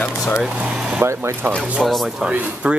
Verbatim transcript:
I'm sorry. Bite my tongue. Swallow my tongue. Three.